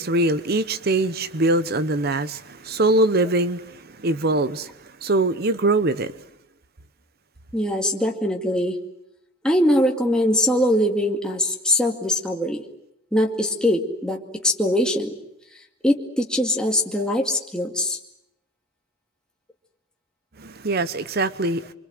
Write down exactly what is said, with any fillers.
real. Each stage builds on the last. Solo living evolves, so you grow with it. Yes, definitely. I now recommend solo living as self discovery, not escape, but exploration. It teaches us the life skills. Yes, exactly.